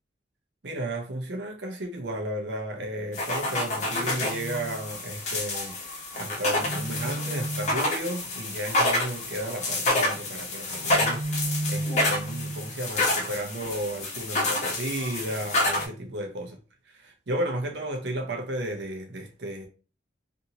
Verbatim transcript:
Mira, funciona casi igual, la verdad, eh, solo que el combustible le llega este, hasta mes antes, hasta julio, y ya en julio queda la parte grande para que los animales estén, ¿cómo se llama?, recuperando alguna vida perdida, ese tipo de cosas. Yo, bueno, más que todo estoy en la parte de, de, de este